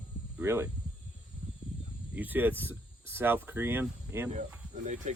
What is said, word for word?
Really? You see it's South Korean? In? Yeah, and they take